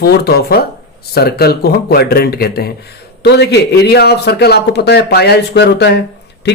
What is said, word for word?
Fourth of a circle को हम quadrant कहते हैं। तो देखिए एरिया ऑफ सर्कल आपको पता है पाई आर स्क्वायर होता है,